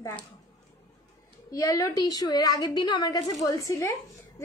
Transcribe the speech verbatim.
দেখো yellow tissue, এর আগের দিনও আমার কাছে বলছিলে